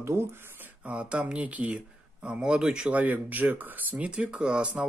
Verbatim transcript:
году. Там некий молодой человек Джек Смитвик основал